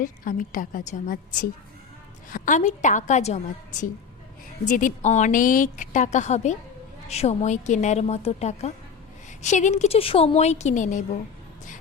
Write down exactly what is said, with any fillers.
আমি টাকা জমাচ্ছি আমি টাকা জমাচ্ছি যেদিন অনেক টাকা হবে, সময় কেনার মতো টাকা, সেদিন কিছু সময় কিনে নেব।